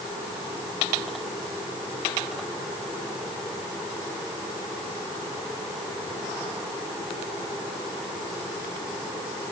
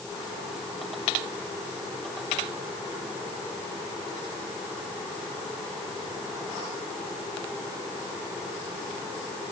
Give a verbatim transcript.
(no speech)